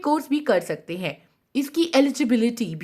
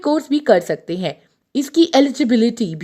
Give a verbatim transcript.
Course भी कर सकते हैं। इसकी एलिजिबिलिटी